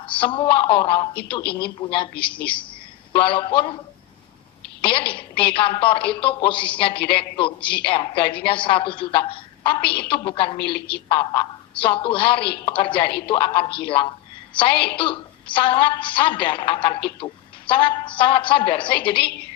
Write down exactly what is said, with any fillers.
semua orang itu ingin punya bisnis. Walaupun dia di, di kantor itu posisinya direktur, G M, gajinya seratus juta. Tapi itu bukan milik kita, Pak. Suatu hari pekerjaan itu akan hilang. Saya itu sangat sadar akan itu. Sangat sangat sadar. Saya jadi